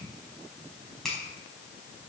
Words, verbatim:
(no speech)